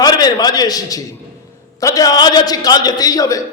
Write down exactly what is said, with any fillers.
পারবে মাঝে এসেছি, তাতে আজ আছি কাল যেতেই হবে।